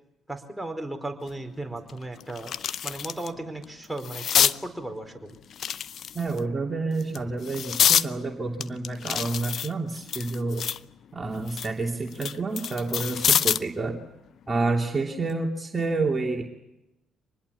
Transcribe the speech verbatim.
কাছ থেকে আমাদের লোকাল প্রতিনিধিদের মাধ্যমে একটা মানে মতামত এখানে মানে কালেক্ট করতে পারবো আশা করি। হ্যাঁ, ওইভাবে সাজালে হচ্ছে তাহলে প্রথমে আমরা কারণ রাখলাম, স্ট্যাটিস্টিক রাখলাম, তারপরে হচ্ছে প্রতিকার, আর শেষে হচ্ছে ওই